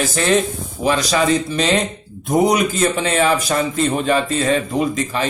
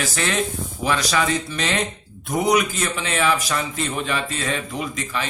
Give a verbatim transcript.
ऐसे वर्षा ऋतु में धूल की अपने आप शांति हो जाती है, धूल दिखाई